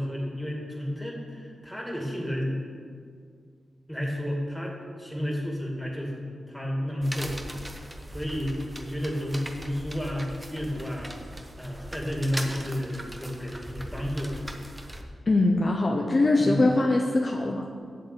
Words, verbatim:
因为从他他那个性格来说，他行为处事，那就是他那么做，所以我觉得读读书啊、阅读啊，啊，在这里呢是有有帮助的。嗯，蛮好的，真正学会换位思考了嘛。